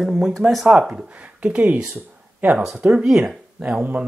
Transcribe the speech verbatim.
muito mais rápido. O que, que é isso? É a nossa turbina. É uma,